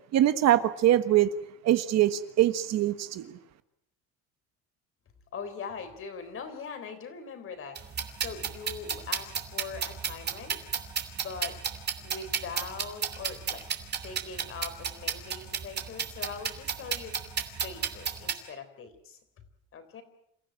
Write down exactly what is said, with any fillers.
You need to help a kid with H D H H D H D. Oh yeah, I do. No, yeah, and I do remember that. So you ask for a timeline, but without or like taking up as many dates as I could. So I will just tell you phases instead of dates. Okay?